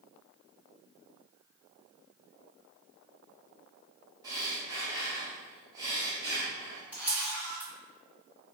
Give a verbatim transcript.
(no speech)